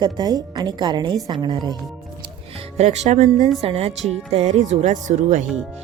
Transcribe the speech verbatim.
कथाही आणि कारणेही सांगणार आहे. रक्षाबंधन सणाची तयारी जोरात सुरू आहे.